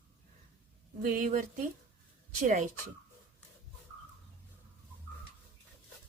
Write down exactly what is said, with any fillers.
विळीवरती चिरायची.